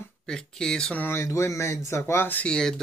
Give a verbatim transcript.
perché sono le due e mezza quasi e